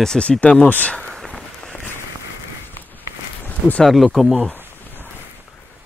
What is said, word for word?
necesitamos usarlo como